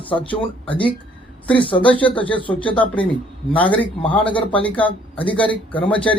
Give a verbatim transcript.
सातशेहून अधिक स्त्री सदस्य तसेच स्वच्छता प्रेमी नागरिक, महानगरपालिका अधिकारी, कर्मचारी